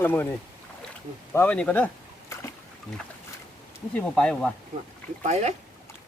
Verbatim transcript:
ละมือนี่ว่าไว้นี่ก็เด้อนี่สิบ่ไปบ่วะไปเลย